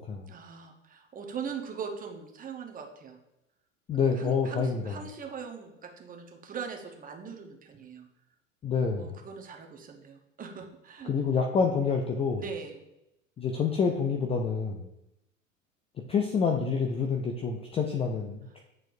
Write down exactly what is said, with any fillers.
어. 아. 어 저는 그거 좀 사용하는 것 같아요. 그 네. 항 어 항시 다행입니다. 항시 허용 같은 거는 좀 불안해서 좀 안 누르는 편이에요. 어 네. 그거는 잘하고 있었네요. 그리고 약관 동의할 때도 네. 이제 전체 동의보다는 이제 필수만 일일이 누르는 게 좀 귀찮지만은 조